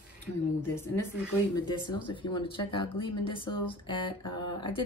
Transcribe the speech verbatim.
remove this. And this is Glebe Medicinals. If you want to check out Glebe Medicinals at, uh, I did